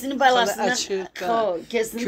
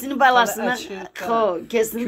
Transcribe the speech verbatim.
Sizin balasına, o, gözünü